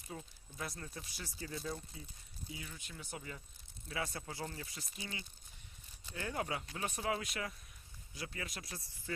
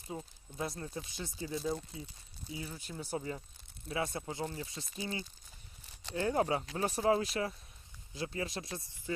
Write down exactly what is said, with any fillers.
Tu wezmę te wszystkie diabełki i rzucimy sobie raz a porządnie wszystkimi. Yy, dobra, wylosowały się, że pierwsze przetestuję